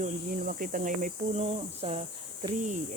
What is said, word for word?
Hindi nyo makita ngayon may puno sa tree.